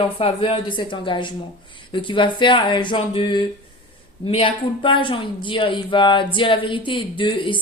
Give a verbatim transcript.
en faveur de cet engagement. Donc, il va faire un genre de mea culpa, j'ai envie de dire. Il va dire la vérité de, et